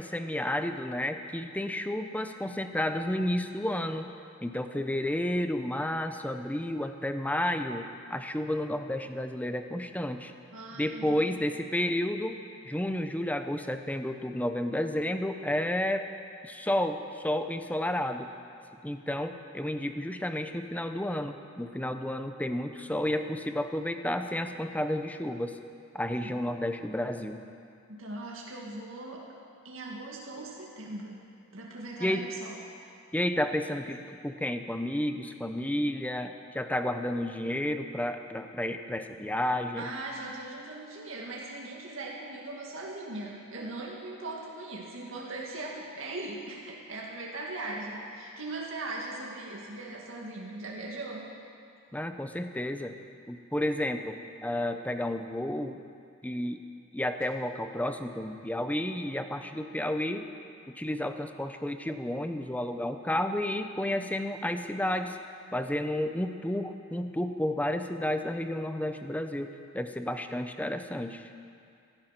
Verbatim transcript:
semiárido, né, que tem chuvas concentradas no início do ano. Então, fevereiro, março, abril, até maio, a chuva no Nordeste brasileiro é constante. Depois desse período, junho, julho, agosto, setembro, outubro, novembro, dezembro, é sol, sol ensolarado. Então, eu indico justamente no final do ano. No final do ano tem muito sol e é possível aproveitar sem as pancadas de chuvas, a região Nordeste do Brasil. Então, eu acho que eu vou em agosto ou setembro, para aproveitar bem o sol. E aí, tá pensando que, com quem? Com amigos, família? Já tá guardando dinheiro para essa viagem? Ah, já tô juntando dinheiro, mas se ninguém quiser ir comigo, eu vou sozinha. Eu não me importo com isso. O importante é, é ir, é aproveitar a viagem. O que você acha sobre isso, viajar sozinho? Já viajou? Ah, com certeza. Por exemplo, ah, pegar um voo e ir até um local próximo, como o Piauí, e a partir do Piauí utilizar o transporte coletivo, ônibus ou alugar um carro e ir conhecendo as cidades, fazendo um tour, um tour por várias cidades da região Nordeste do Brasil. Deve ser bastante interessante.